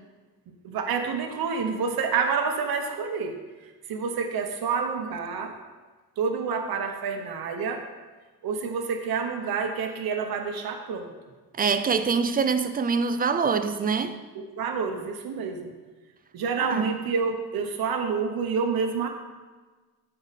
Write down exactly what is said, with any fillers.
É tudo incluído. Você, agora você vai escolher se você quer só alugar toda a parafernália ou se você quer alugar e quer que ela vá deixar pronto. É, que aí tem diferença também nos valores, né? Os valores, isso mesmo. Geralmente eu, eu só alugo e eu mesma